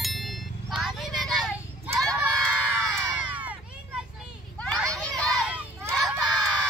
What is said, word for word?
पानी में गई जवान, तीन मछली पानी में गई जवान।